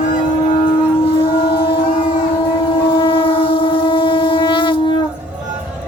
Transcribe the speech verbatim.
(no speech)